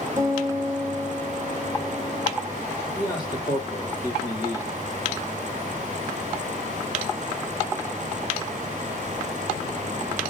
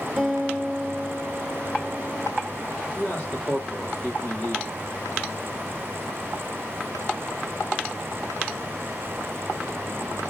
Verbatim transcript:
Just a photo of different leaves.